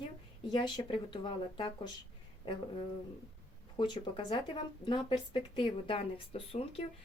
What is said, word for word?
Я ще приготувала також, хочу показати вам на перспективу даних стосунків,